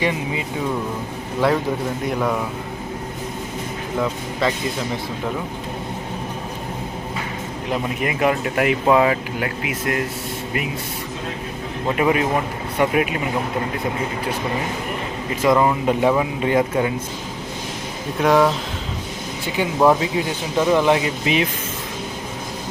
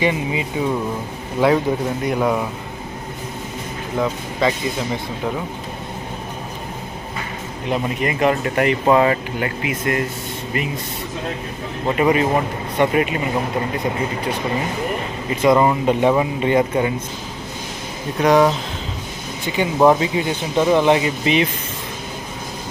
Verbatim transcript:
Chicken meet live దొరకదండి, ఇలా ఇలా ప్యాక్ చేసి అమ్మేస్తుంటారు. ఇలా మనకి ఏం కావాలంటే thigh part, leg pieces, wings, what ever you want separately మనకు అమ్ముతారండి. Separate ఇచ్చేసుకోవడమే. It's around eleven Riyadh currency. ఇక్కడ చికెన్ బార్బిక్యూ చేస్తుంటారు, అలాగే బీఫ్,